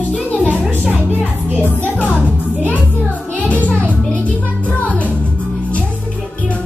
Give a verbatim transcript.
Жди, не нарушай пиратские законы. Зря сирот не обижай, береги патроны.